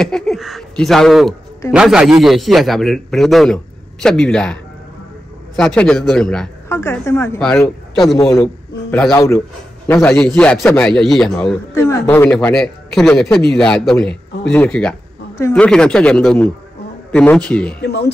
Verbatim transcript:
Chị sao nói sao gì vậy? Xí sao bự đôi nó, phép bì là sao phép được đôi là? Không cái tôi mà. Và cho tụi mồ nó là rau được. Nói sao gì? Xí phép mà gì vậy mà? Bố mình này phải này, khi này phép bì là đôi này, cái gì nữa kia cả. Lúc khi làm phép gì mà đôi mù, từ món chỉ.